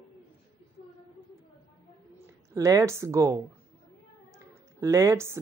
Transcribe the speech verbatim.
Let's go. Let's